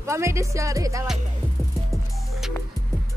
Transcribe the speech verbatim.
Vad med det kör hela vägen?